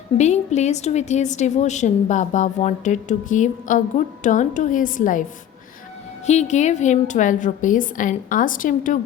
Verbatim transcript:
Being pleased with his devotion, Baba wanted to give a good turn to his life. He gave him twelve rupees and asked him to